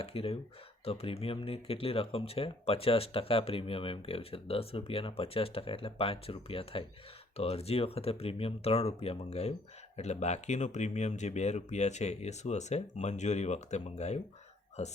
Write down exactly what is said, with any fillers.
બાકી રહ્યું તો પ્રીમિયમની કેટલી રકમ છે પચાસ ટકા પ્રીમિયમ એમ કહેવું છે દસ રૂપિયાના પચાસ ટકા એટલે પાંચ રૂપિયા થાય તો અરજી વખતે પ્રીમિયમ ત્રણ રૂપિયા મંગાયું એટલે બાકીનું પ્રીમિયમ જે બે રૂપિયા છે એ શું હશે મંજૂરી વખતે મંગાયું હશે।